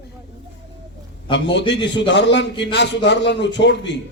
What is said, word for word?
अब मोदी जी सुधारलन कि ना सुधारलन वो छोड़ दी,